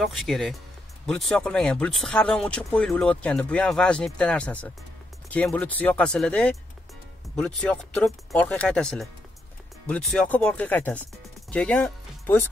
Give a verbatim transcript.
yoqish kerak. Bluetooth yoqilmagan. Bluetooth har doim o'chirib qo'yilib bo'layotganda, bu ham vajniy bitta narsasi. Keyin Bluetooth yoqasizlarda, Bluetooth yoqib turib orqaga qaytasizlar. Bluetooth yoqib orqaga qaytasiz. Keyin poyezd